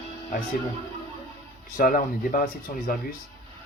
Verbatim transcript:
Allez, c'est bon. Ça, là, on est débarrassé de son Lizardgus.